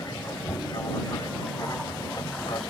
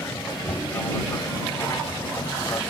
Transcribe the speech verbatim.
(no speech)